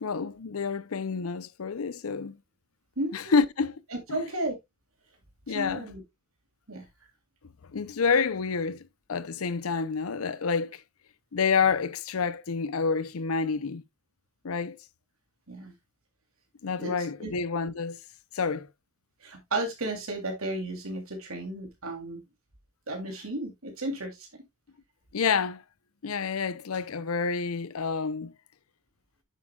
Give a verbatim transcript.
Well, they are paying us for this, so Mhm. It's okay. yeah, Totally. Yeah. it's very weird at the same time, no? That like they are extracting our humanity, right? Yeah. That's It's why it, they want us. Sorry. I was gonna say that they're using it to train um a machine. It's interesting. Yeah, yeah, yeah. yeah, It's like a very um